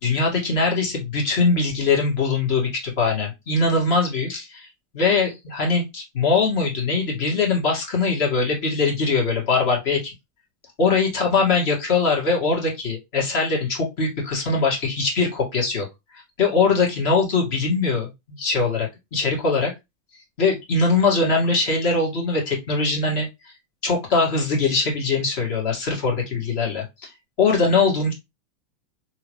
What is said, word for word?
dünyadaki neredeyse bütün bilgilerin bulunduğu bir kütüphane. İnanılmaz büyük. Ve hani Moğol muydu neydi? Birilerinin baskınıyla böyle birileri giriyor böyle barbar bir ekip. Orayı tamamen yakıyorlar ve oradaki eserlerin çok büyük bir kısmının başka hiçbir kopyası yok. Ve oradaki ne olduğu bilinmiyor şey olarak, içerik olarak. Ve inanılmaz önemli şeyler olduğunu ve teknolojinin hani çok daha hızlı gelişebileceğini söylüyorlar sırf oradaki bilgilerle. Orada ne olduğunu